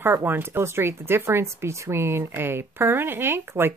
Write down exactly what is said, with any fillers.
part one to illustrate the difference between a permanent ink, like